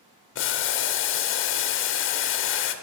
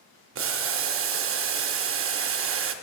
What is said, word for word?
(no speech)